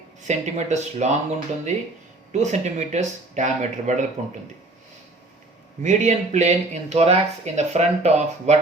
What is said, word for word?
Centimetres long ఉంటుంది, two centimetres diameter వెడల్పు ఉంటుంది. Median plane in thorax in the front of